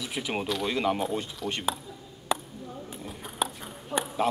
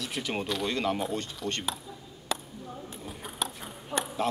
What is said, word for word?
이십칠 점 오 도고 이건 아마 오십, 오십.